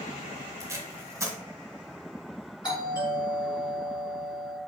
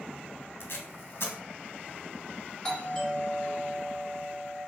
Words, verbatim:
(no speech)